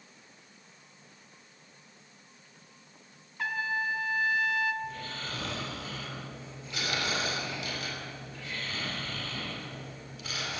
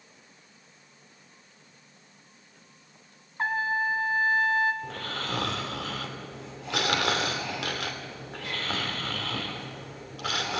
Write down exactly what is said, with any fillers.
(no speech)